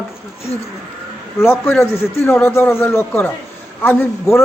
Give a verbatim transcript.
Lock করে দিছে, তিন অর্ডার দরজায় লক করা। আমি